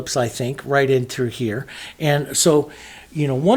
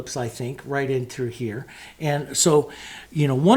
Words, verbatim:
I think, right in through here. And so, you know, one